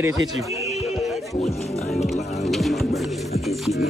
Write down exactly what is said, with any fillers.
They hit you.